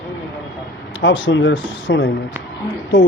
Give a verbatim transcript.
आप सुन सुने तो